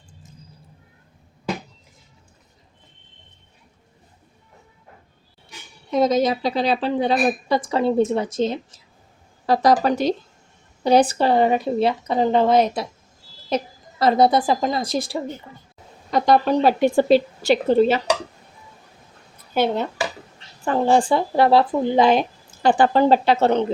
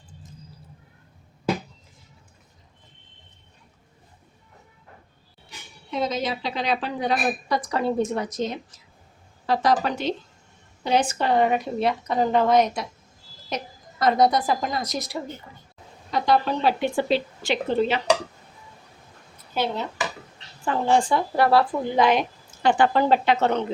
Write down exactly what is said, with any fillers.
हे बघा, या प्रकारे आपण जरा घट्टच कणिक भिजवायची आहे. आता आपण ती रेस्ट करायला ठेवूया, कारण रवा येतात. एक अर्धा तास आपण अशीच ठेवूया. आता आपण बट्टीचं पीठ चेक करूया. हे बघा, चांगला असा रवा फुलला आहे. आता आपण बट्टा करून घेऊ.